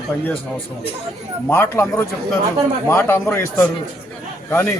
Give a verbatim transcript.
పనిచేసిన అవసరం. మాటలు అందరూ చెప్తారు, మాట అందరూ ఇస్తారు, కానీ